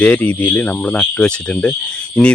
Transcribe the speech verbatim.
ഇതേ രീതിയിൽ നമ്മൾ നട്ടു വെച്ചിട്ടുണ്ട്. ഇനി